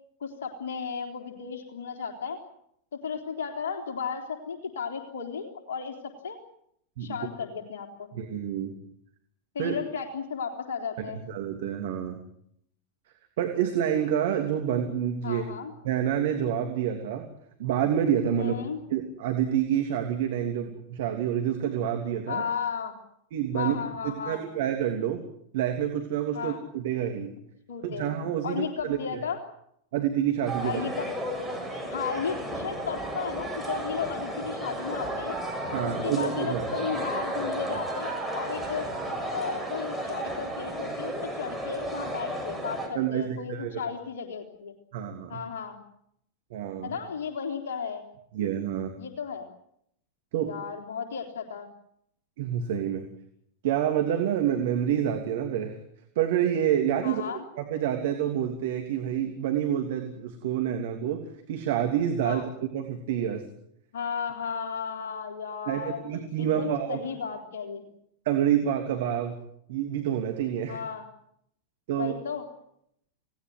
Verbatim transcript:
कुछ सपने हैं, वो विदेश घूमना चाहता है। तो फिर उसने क्या करा, दोबारा से अपनी किताबें खोल ली और इस सब से शांत कर दिया अपने आप को। हम्म। फिर ये फिर लोग ट्रैकिंग से वापस आ जाते हैं। आ जाते हैं, हाँ। पर इस लाइन का जो बन ये हाँ हाँ। नैना ने जवाब दिया था, बाद में दिया था, मतलब हम्म। अदिति की शादी के टाइम जब शादी हो रही थी उसका जवाब दिया था हाँ कि हाँ बनी हाँ हाँ कितना भी हाँ ट्राई कर लो, लाइफ में कुछ ना कुछ तो हाँ। छूटेगा ही। तो छूटेगा। जहाँ हो उसी और पे ये कब चले दिया गए, था? अदिति की शादी के और ये टाइम। कब, हाँ ये पता है कब था वो, जब ये लोग अदिति की शादी में गए थे। हाँ, तो उधर इन्होंने से था। एक बात बोली थी कि वो जो ये जो सनसेट को सनराइज के साथ करते सनराइज हैं, वो एक दिखता है। ऊंचाई सी जगह होती है। हाँ हाँ हाँ। है हाँ। ना, ये वहीं का है। ये हाँ। ये तो है। तो यार बहुत ही अच्छा था। सही में क्या मतलब ना, मेमोरीज आती है ना फिर। पर फिर ये याद है हाँ जब हाँ वहाँ पे जाता है तो बोलते हैं कि भाई, बनी बोलता है उसको, नैना को, कि शादी इज दाल हाँ चावल फॉर फिफ्टी ईयर्स। हाँ हाँ हाँ हाँ लाइफ में यार, थोड़ा कीमा एकदम पाव, सही बात कही। तगड़ी पा कबाब, ये भी तो होना चाहिए। हाँ तो वही तो।